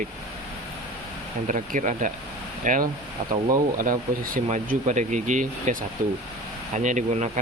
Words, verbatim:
Yang terakhir ada L atau low, ada posisi maju pada gigi ke satu, hanya digunakan